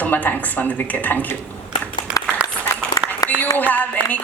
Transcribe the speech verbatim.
ತುಂಬ ಥ್ಯಾಂಕ್ಸ್ ಬಂದಿದ್ದಕ್ಕೆ. Thank you. Do you have any